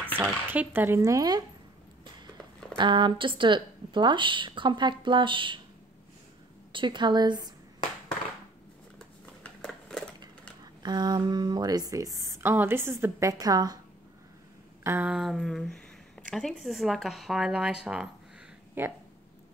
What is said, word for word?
So keep that in there. Um, just a blush, compact blush, two colours. Um, what is this? Oh, this is the Becca. Um, I think this is like a highlighter. Yep.